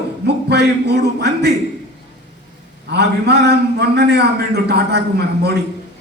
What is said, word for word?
ముప్పై మూడు మంది ఆ విమానం మొన్ననే అమ్మిండు టాటాకు మన మోడీ.